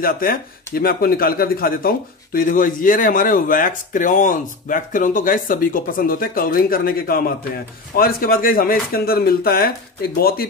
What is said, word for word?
जाते हैं। ये मैं आपको निकाल कर दिखा देता हूं। तो ये देखो, ये रहे हमारे वैक्स क्रेयॉन्स। वैक्स क्रेयॉन तो गाइस सभी को पसंद होते हैं, कलरिंग करने के काम आते हैं। और इसके बाद गाइस हमें इसके अंदर मिलता है एक बहुत ही